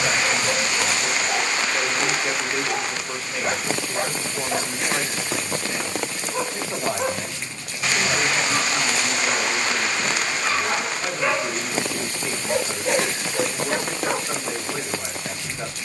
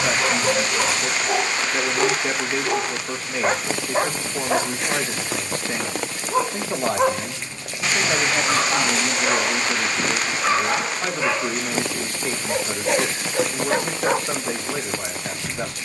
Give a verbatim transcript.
Deprivation of her first mate, a first form of reprisal saying, "She's alive, man. She's never having seen a new girl into this relationship. I've been free when she escaped from other fish, and was picked up some days later by a taxi.